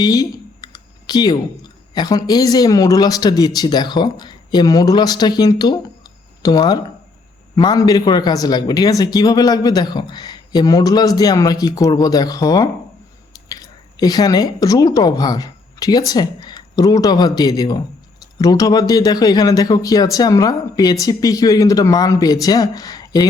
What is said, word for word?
P Q. এখন এই যে মডুলাসটা দিচ্ছি দেখো, এই মডুলাসটা কিন্তু তোমার মান বের করার কাজে লাগবে, ঠিক আছে? কিভাবে লাগবে দেখো, এই মডুলাস দিয়ে আমরা কি করব দেখো, এখানে রুট ওভার, ঠিক আছে, রুট ওভার দিয়ে দেব। রুট ওভার দিয়ে দেখো এখানে দেখো কি আছে, আমরা পেয়েছি পি কিউ এর কিন্তু একটা মান পেয়েছি, হ্যাঁ,